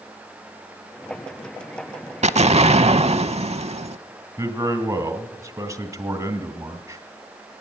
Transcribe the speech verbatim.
Did very well, especially toward end of March.